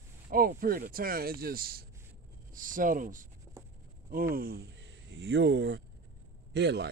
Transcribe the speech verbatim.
over a period of time, it just settles on your headlight.